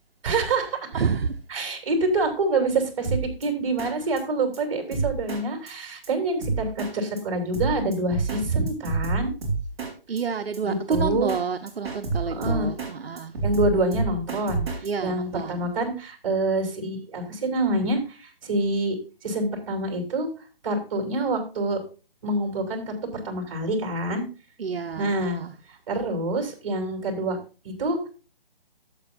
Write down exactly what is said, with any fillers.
Itu tuh aku nggak bisa spesifikin di mana sih, aku lupa di episodenya. Kan yang si Cardcaptor Sakura juga ada dua season kan? Iya ada dua. Itu. Aku nonton, aku nonton kalau itu. Uh, uh. Yang dua-duanya nonton. Iya. Yang nonton. Pertama kan uh, si apa sih namanya? Si season pertama itu kartunya waktu mengumpulkan kartu pertama kali kan? Iya. Nah terus yang kedua itu